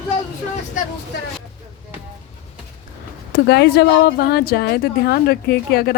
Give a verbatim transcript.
तो गाइस जब आप वहाँ जाएं तो ध्यान रखें कि अगर